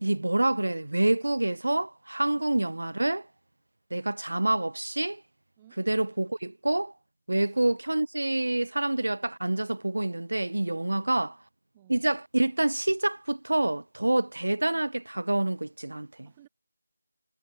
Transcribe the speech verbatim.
이 뭐라 그래야 돼? 외국에서 음, 한국 영화를 내가 자막 없이 음, 그대로 보고 있고 외국 현지 사람들이랑 딱 앉아서 보고 있는데 이 어, 영화가 어. 이제 일단 시작부터 더 대단하게 다가오는 거 있지, 아, 나한테. 근데